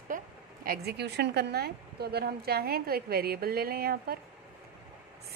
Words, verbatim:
execution करना है तो अगर हम चाहें तो एक वेरिएबल ले लें यहाँ पर